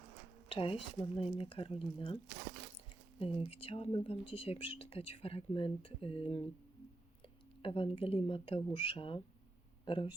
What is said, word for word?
Cześć, mam na imię Karolina. Chciałabym Wam dzisiaj przeczytać fragment Ewangelii Mateusza, rozdział